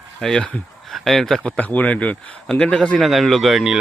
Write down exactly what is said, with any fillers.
Ayun. Ayun, takbo-takbo na doon. Ang ganda kasi ng lugar nila.